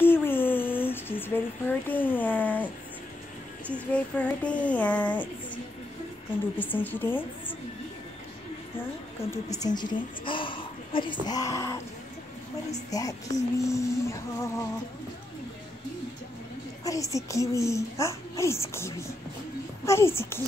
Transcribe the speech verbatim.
Kiwi, she's ready for her dance. She's ready for her dance. Gonna do a percentage dance? Huh? Gonna do a percentage dance? Oh, what is that? What is that, Kiwi? Oh. What is the Kiwi? Oh, what is the Kiwi? What is the Kiwi?